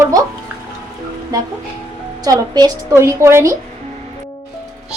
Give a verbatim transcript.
করব। দেখো চলো পেস্ট তৈরি করে নিই।